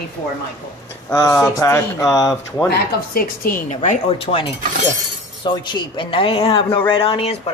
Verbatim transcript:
for, Michael? Uh, pack of twenty. Pack of sixteen, right? Or twenty? Yeah. So cheap. And I have no red onions, but